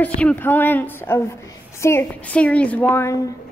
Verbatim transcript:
Components of ser series one.